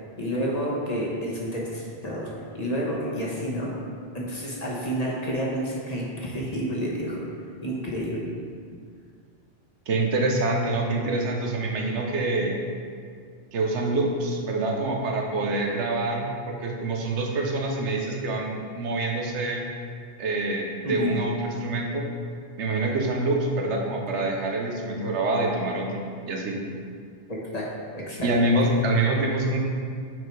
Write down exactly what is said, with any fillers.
y luego que el sintetizador, y luego y así, ¿no? Entonces, al final crea música increíble, viejo, increíble. Qué interesante, ¿no? Qué interesante. O sea, me imagino que, que usan loops, ¿verdad? Como para poder grabar, porque como son dos personas y me dices que van moviéndose eh, de un a Ujú. otro instrumento, me imagino que usan loops, ¿verdad? Como para dejar el instrumento grabado y tomar otro, y así. Exacto, Y al exacto, mismo, al exacto. mismo tiempo son